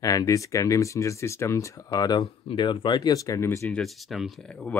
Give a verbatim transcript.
And these candy messenger systems are uh, there are variety of candy messenger systems